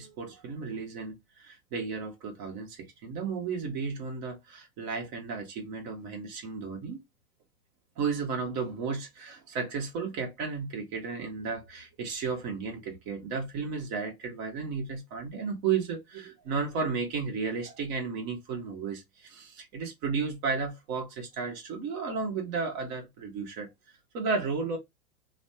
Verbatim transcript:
sports film released in the year of two thousand sixteen. The movie is based on the life and the achievement of Mahendra Singh Dhoni, who is one of the most successful captain and cricketer in the history of Indian cricket. The film is directed by the Neeraj Pandey, and who is known for making realistic and meaningful movies. It is produced by the Fox Star Studio along with the other producer. So the role of